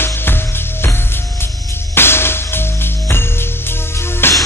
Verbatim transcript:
(no speech)